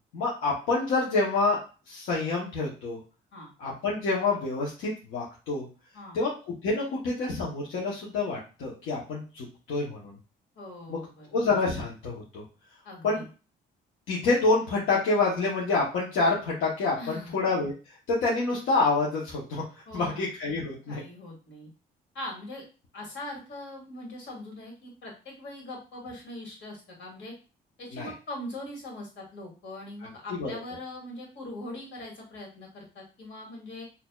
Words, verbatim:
मग आपण जर जेव्हा संयम ठेवतो, हां. आपण जेव्हा व्यवस्थित वागतो, हां. तेव्हा कुठे ना कुठे त्या समोरच्याला सुद्धा वाटतं, की आपण चुकतोय म्हणून. मग हो, तो बरोबर. जरा शांत होतो. पण अगदी. तिथे दोन फटाके वाजले म्हणजे आपण चार फटाके आपण फोडावे, तर त्यांनी नुसता आवाजच होतो. हो, बाकी काही होत नाही. काही होत नाही. हां, म्हणजे असा अर्थ म्हणजे समजू नये, की प्रत्येक वेळी गप्प बसणं इष्ट असतं का? म्हणजे त्याची मग नाही. कमजोरी समजतात लोकं आणि मग अगदी आपल्यावर बरोबर. अ, म्हणजे कुरघोडी करायचा प्रयत्न करतात किंवा म्हणजे